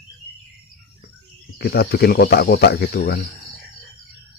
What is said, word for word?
kita bikin kotak-kotak gitu kan.